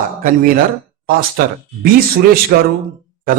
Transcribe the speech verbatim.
convener pastor B Suresh గారు